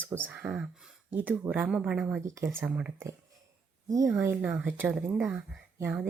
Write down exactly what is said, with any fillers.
ಸಹ ಇದು ರಾಮಬಾಣವಾಗಿ ಕೆಲಸ ಮಾಡುತ್ತೆ. ಈ ಆಯಿಲ್ನ ಹಚ್ಚೋದ್ರಿಂದ ಯಾವುದೇ